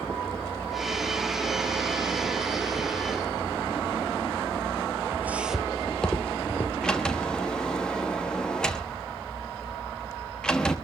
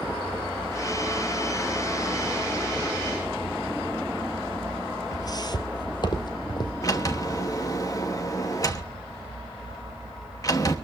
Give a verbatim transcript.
(no speech)